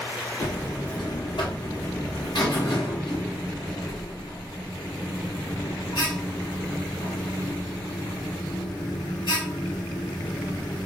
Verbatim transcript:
(no speech)